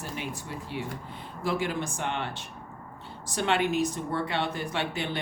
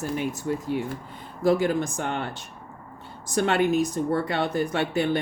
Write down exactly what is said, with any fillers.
resonates with you. Go get a massage. Somebody needs to work out this, like their